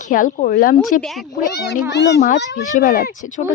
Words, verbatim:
খেয়াল করলাম যে পুকুরে অনেকগুলো মাছ ভেসে বেড়াচ্ছে ছোট